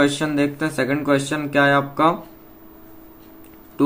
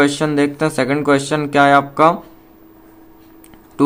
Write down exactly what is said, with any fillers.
Question देखते हैं। Second question क्या है आपका,